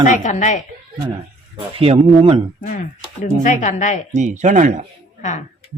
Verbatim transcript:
ใส่กันได้นั่นแหละเขี่ยมูมันดึงใส่กันได้นี่เท่านั้นแหละค่ะ